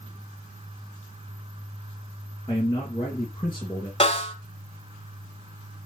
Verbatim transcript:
I am not rightly principled at